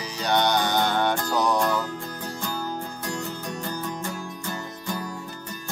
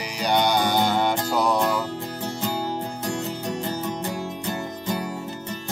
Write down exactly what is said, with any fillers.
Ya, so